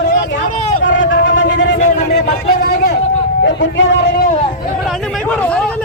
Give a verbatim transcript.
गुटिया